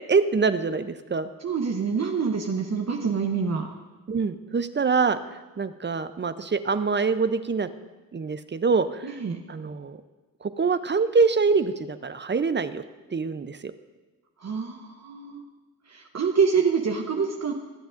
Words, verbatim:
「え？」ってなるじゃないですか。そうですね、なんなんでしょうね、その×の意味は。うん、そしたら、なんか、ま、私あんま英語できないんですけど、ええ。あの「ここは関係者入り口だから入れないよ」って言うんですよ。はあ。関係者入り口、博物館